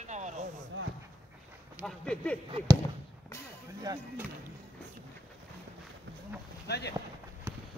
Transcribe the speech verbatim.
Бей, бей, бей, блядь. Сзади.